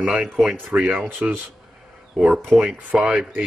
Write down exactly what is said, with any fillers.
nine point three ounces or zero point five eight